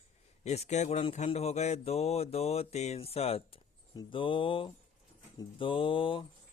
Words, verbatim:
इसके गुणनखंड हो गए दो दो तीन सात, दो दो